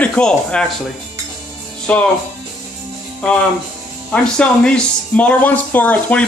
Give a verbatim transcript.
Pretty cool, actually. So, um, I'm selling these smaller ones for twenty